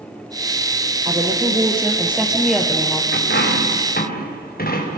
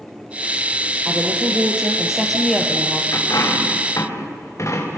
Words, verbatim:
Add a little water and set in the oven a half an hour.